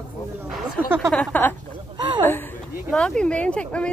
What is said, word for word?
Ne yapayım, benim çekmemi